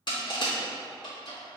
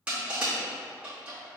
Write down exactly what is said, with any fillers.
(no speech)